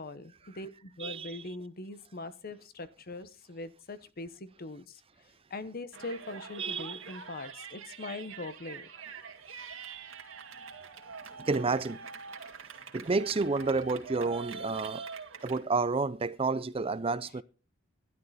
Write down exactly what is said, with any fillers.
All. They were building these massive structures with such basic tools, and they still function today in parts. It's mind boggling. I can imagine. It makes you wonder about your own, uh, about our own technological advancement.